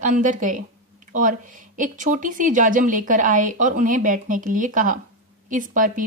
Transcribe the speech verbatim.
अंदर गए और एक छोटी सी जाजम लेकर आए और उन्हें बैठने के लिए कहा। इस पर